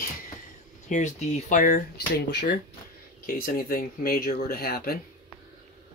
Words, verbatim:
Here's the fire extinguisher, in case anything major were to happen.